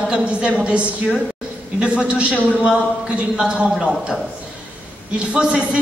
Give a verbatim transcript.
Comme disait Montesquieu, il ne faut toucher au loin que d'une main tremblante. Il faut cesser